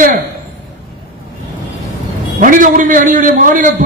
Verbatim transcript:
மனித உரிமை அணியுடைய மாநில